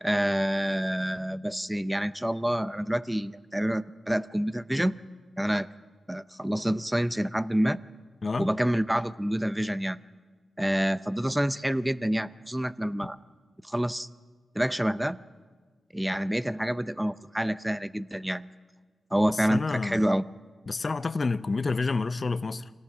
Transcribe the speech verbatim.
آه بس يعني ان شاء الله انا دلوقتي يعني تقريبا بدات كمبيوتر فيجن. يعني انا خلصت داتا ساينس الى حد ما، اه وبكمل بعده كمبيوتر فيجن يعني. آه فالداتا ساينس حلو جدا يعني، خصوصا انك لما بتخلص تراك شبه ده يعني بقيه الحاجات بتبقى مفتوحه لك سهله جدا يعني. هو بس فعلا تراك حلو انا قوي. بس انا اعتقد ان الكمبيوتر فيجن ملوش شغل في مصر.